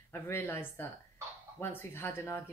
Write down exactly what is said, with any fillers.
I've realised that once we've had an argument